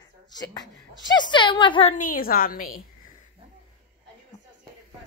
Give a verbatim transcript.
She, she's sitting with her knees on me.